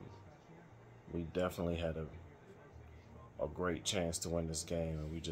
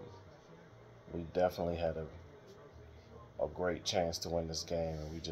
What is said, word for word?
we definitely had a a great chance to win this game, and we just